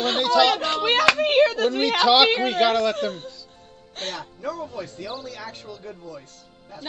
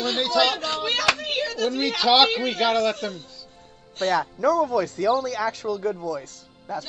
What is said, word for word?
When they talk, we have to hear this. When we, we talk, we gotta let them. But yeah, normal voice, the only actual good voice. That's